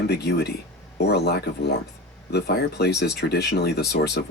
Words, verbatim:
ambiguity, or a lack of warmth. The fireplace is traditionally the source of